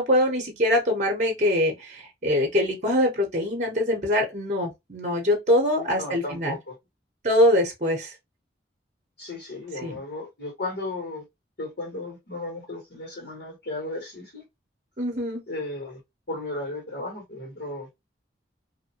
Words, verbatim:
No puedo ni siquiera tomarme que, eh, que el licuado de proteína antes de empezar. No, no, yo todo hasta No, el final, tampoco. todo después. Sí, sí, yo Sí. hago yo cuando yo cuando normalmente los fines de semana que hago ejercicio, Ujú. eh, por mi horario de trabajo, pues entro